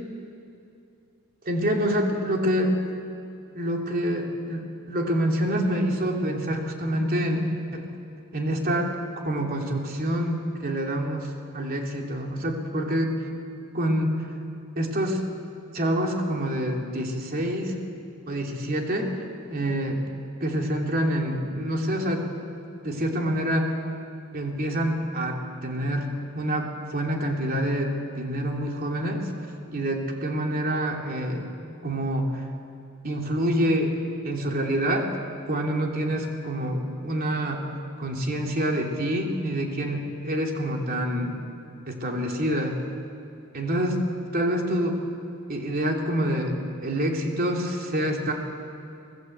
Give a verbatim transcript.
entiendo, o sea, lo que, lo que, lo que mencionas me hizo pensar justamente en, en esta como construcción que le damos al éxito. O sea, porque con estos chavos como de dieciséis o diecisiete eh, que se centran en, no sé, o sea, de cierta manera empiezan a tener una buena cantidad de dinero muy jóvenes y de qué manera eh, como influye en su realidad cuando no tienes como una conciencia de ti ni de quién eres como tan establecida. Entonces, tal vez tu i- idea como de el éxito sea esta